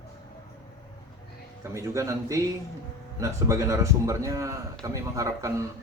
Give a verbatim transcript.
Kami juga nanti nah, sebagai narasumbernya kami mengharapkan